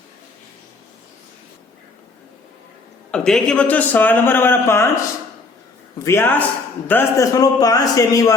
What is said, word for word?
अब देखिए बच्चों सवाल नंबर हमारा पांच, व्यास दस दशमलव पांच सेमी